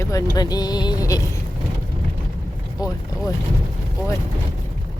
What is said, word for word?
เพิ่นเพิ่นนี่โอ้ยโอ้ยโอ้ย